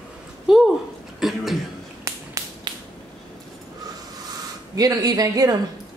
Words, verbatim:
Woo. Get him, Evan, get him.